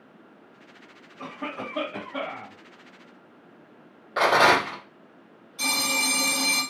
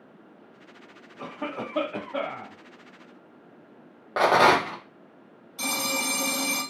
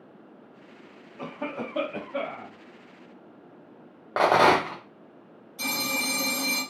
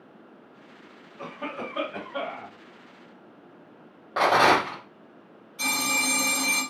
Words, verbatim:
(no speech)